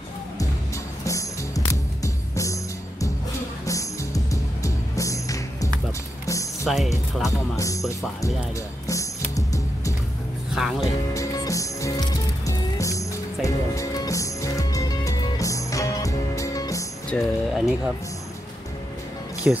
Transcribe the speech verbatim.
แบบไส้ทะลักออกมาเปิดฝาไม่ได้ด้วยค้างเลยไส้เดือนเจออันนี้ครับคิว